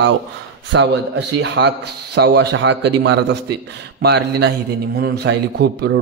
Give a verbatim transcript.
साव सावध अशी हाक सहावा हाक कधी मारत असते, मारली नाही त्यांनी, म्हणून सायली खूप